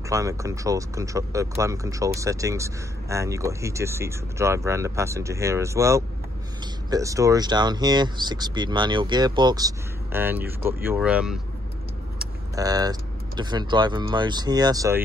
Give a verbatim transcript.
climate controls, control, uh, climate control settings, and you've got heated seats for the driver and the passenger here as well. Bit of storage down here, six-speed manual gearbox, and you've got your um, uh, different driving modes here. So